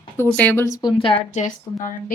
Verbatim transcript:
Two table spoons add చేసుకున్నానండి.